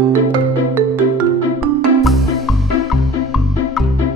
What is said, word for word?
(no speech)